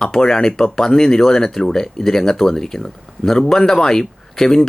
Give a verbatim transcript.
അപ്പോഴാണ് ഇപ്പോൾ പന്നി നിരോധനത്തിലൂടെ ഇത് രംഗത്ത് വന്നിരിക്കുന്നത്. നിർബന്ധമായും കെവിൻ